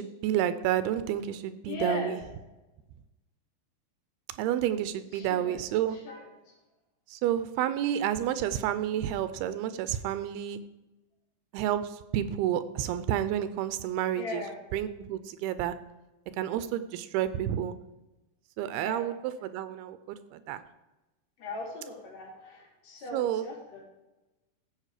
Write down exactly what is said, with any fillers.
should be like that. I don't think it should be that way. I don't think it should be that way. So so family, as much as family helps, as much as family helps people sometimes when it comes to marriages to bring people together, they can also destroy people. So I, I would go for that one. I would go for that. I also go for that. So it's So your turn.